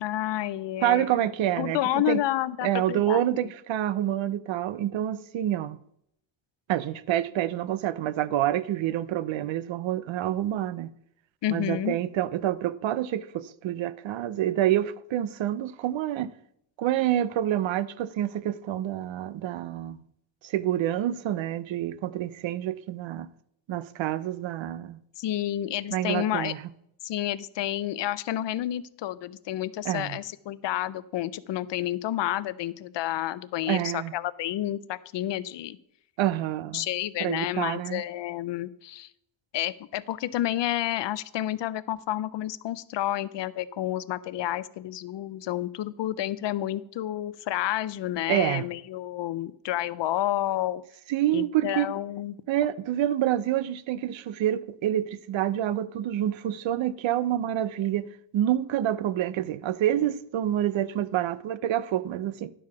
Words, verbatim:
Ai, Sabe é. como é que é, O né? Que tu dono tem da da é, o dono propriedade. tem que ficar arrumando e tal. Então, assim, ó, a gente pede, pede, não conserta, mas agora que vira um problema, eles vão arru- arrumar, né? Mas até Uhum. então, eu tava preocupada, achei que fosse explodir a casa, e daí eu fico pensando como é, como é problemático, assim, essa questão da, da segurança, né, de contra incêndio aqui na, nas casas na, Sim, eles na têm uma. eh, Inglaterra. Sim, eles têm. Eu acho que é no Reino Unido todo. Eles têm muito essa, É, esse cuidado com, tipo, não tem nem tomada dentro da, do banheiro, só é, aquela bem fraquinha de aham, shaver, para né? evitar, Mas né? é, é, é porque também é. Acho que tem muito a ver com a forma como eles constroem, tem a ver com os materiais que eles usam. Tudo por dentro é muito frágil, né? É É, meio drywall. sim, porque Então. é, tu vê no Brasil a gente tem aquele chuveiro com eletricidade e água tudo junto, funciona que é uma maravilha, nunca dá problema. Quer dizer, às vezes no Lorenzetti mais barato vai pegar fogo, mas assim,